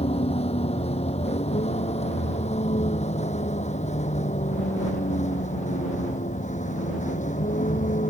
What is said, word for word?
(no speech)